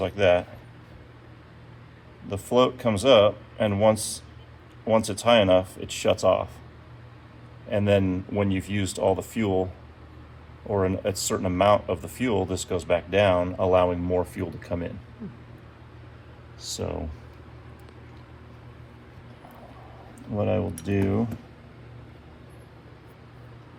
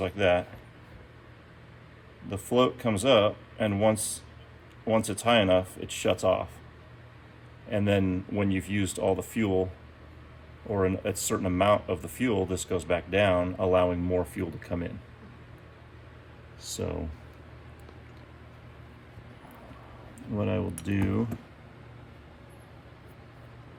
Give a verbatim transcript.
like that. The float comes up, and once once it's high enough, it shuts off. And then when you've used all the fuel, or an, a certain amount of the fuel, this goes back down, allowing more fuel to come in. So what I will do